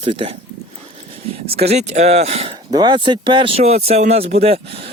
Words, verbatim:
Скажіть, двадцять першого це у нас буде